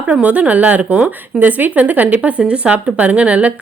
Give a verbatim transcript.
சாப்பிடும் போது நல்லா இருக்கும். இந்த ஸ்வீட் வந்து கண்டிப்பாக செஞ்சு சாப்பிட்டு பாருங்கள். நல்ல